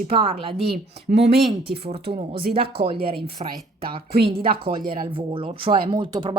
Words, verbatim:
si parla di momenti fortunosi da cogliere in fretta, quindi da cogliere al volo, cioè molto probabilmente